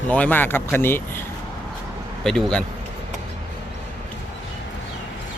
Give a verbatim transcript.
น้อยมากครับคันนี้ไปดูกัน